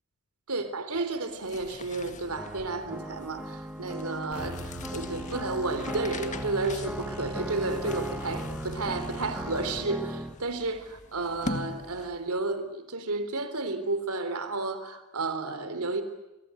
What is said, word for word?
对，反正这个钱也是对吧？飞来横财嘛，那个就是不能我一个人，这个是不可，这个这个不太不太不太合适。但是呃呃留就是捐赠一部分，然后呃留一